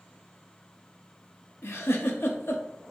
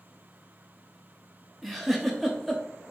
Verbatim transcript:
(no speech)